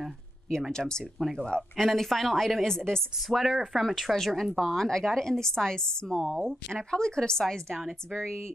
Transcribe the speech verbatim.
be in my jumpsuit when I go out. And then the final item is this sweater from Treasure and Bond. I got it in the size small, and I probably could have sized down. It's very